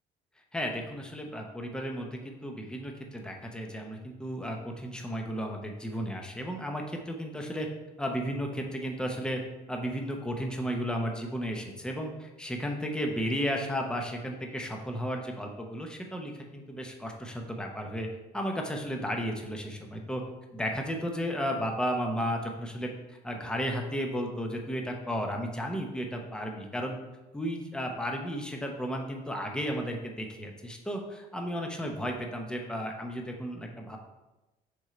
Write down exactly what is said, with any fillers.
হ্যাঁ, দেখুন আসলে আ পরিবারের মধ্যে কিন্তু বিভিন্ন ক্ষেত্রে দেখা যায় যে আমরা কিন্তু আ কঠিন সময়গুলো আমাদের জীবনে আসে এবং আমার ক্ষেত্রেও কিন্তু আসলে আ বিভিন্ন ক্ষেত্রে কিন্তু আসলে আ বিভিন্ন কঠিন সময়গুলো আমার জীবনে এসেছে এবং সেখান থেকে বেরিয়ে আসা বা সেখান থেকে সফল হওয়ার যে গল্পগুলো সেটাও লিখা কিন্তু বেশ কষ্টসাধ্য ব্যাপার হয়ে আমার কাছে আসলে দাঁড়িয়েছিল সে সময়। তো দেখা যেত যে আ বাবা বা মা যখন আসলে আ ঘাড়ে হাতিয়ে বলত যে, "তুই এটা কর। আমি জানি তুই এটা পারবি।" কারণ তুই আ পারবি সেটার প্রমাণ কিন্তু আগেই আমাদেরকে দেখিয়েছিস। তো আমি অনেক সময় ভয় পেতাম যে আ আমি যদি এখন একটা ভা